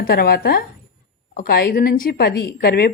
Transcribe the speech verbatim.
తర్వాత ఒక ఐదు నుంచి పది కరివేపాకు